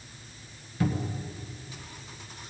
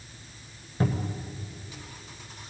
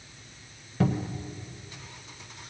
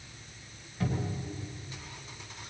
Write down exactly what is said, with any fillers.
(no speech)